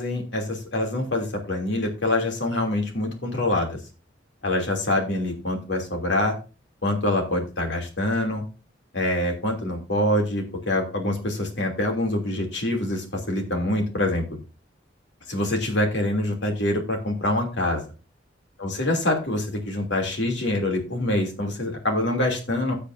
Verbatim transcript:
Sim, essas elas não fazem essa planilha, porque elas já são realmente muito controladas. Elas já sabem ali quanto vai sobrar, quanto ela pode estar gastando, eh, quanto não pode, porque a algumas pessoas têm até alguns objetivos, isso facilita muito, por exemplo, se você estiver querendo juntar dinheiro para comprar uma casa, então você já sabe que você tem que juntar "X" dinheiro ali por mês, então você acaba não gastando